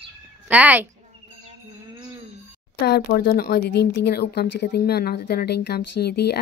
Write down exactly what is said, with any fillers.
Ay. Tar por don oi di dim tingin up kam chikating me na hote na ding kam chi di